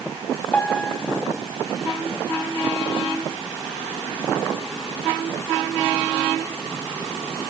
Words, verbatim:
(no speech)